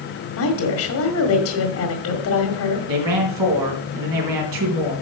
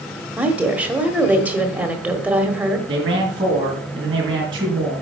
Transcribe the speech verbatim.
My dear, shall I relate to you an anecdote that I have heard? They ran four, and then they ran two more.